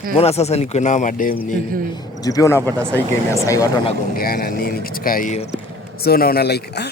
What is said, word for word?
Mbona sasa niko na madem nini? Mm -hmm. Juu pia unapata sasa game ya sasa watu wanagongeana nini kitu kama hiyo. So unaona like ah